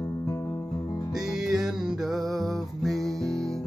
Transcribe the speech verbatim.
the end of me.